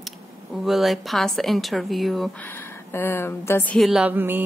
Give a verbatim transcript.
will I pass the interview? Um, does he love me?